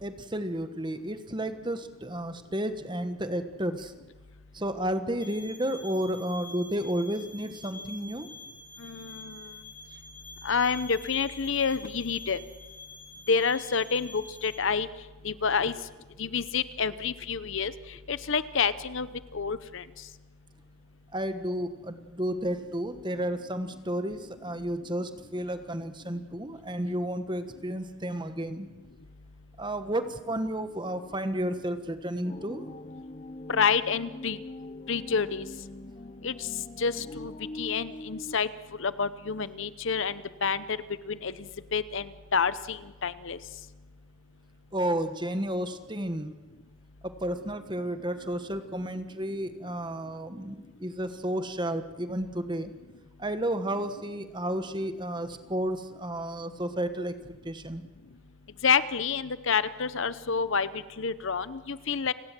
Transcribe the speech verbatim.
Absolutely, it's like the st- uh, stage and the actors. So, are they rereader or uh, do they always need something new? Mm, I'm definitely a rereader. There are certain books that I revise, revisit every few years. It's like catching up with old friends. I do uh, do that too. There are some stories uh, you just feel a connection to, and you want to experience them again. Uh, what's one you uh, find yourself returning to? Pride and Pre- Prejudice. It's just too witty and insightful about human nature and the banter between Elizabeth and Darcy in Timeless. Oh, Jane Austen, a personal favorite. Her social commentary um, is uh, so sharp even today. I love how she how she uh, scores uh, societal expectation. Exactly, and the characters are so vividly drawn. You feel like